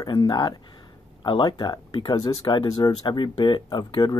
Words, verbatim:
And that, I like that, because this guy deserves every bit of good